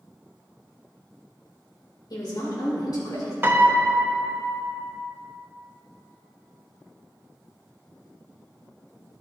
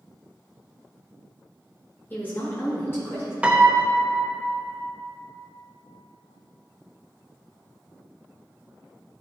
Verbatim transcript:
He was not only to quit his...